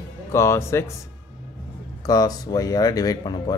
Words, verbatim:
cos x cos y all divide பண்ண போகிறேன்.